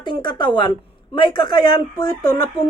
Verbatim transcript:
ating katawan, may kakayahan po ito na pumunta